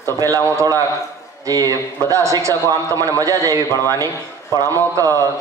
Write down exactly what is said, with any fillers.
તો પહેલાં હું થોડાક જે બધા શિક્ષકો આમ તો મને મજા જ આવી ભણવાની, પણ અમુક